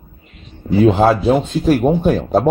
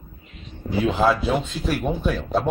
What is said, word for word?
E o radião fica igual um canhão, tá bom?